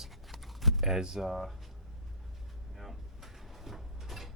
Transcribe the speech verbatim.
as uh, you know,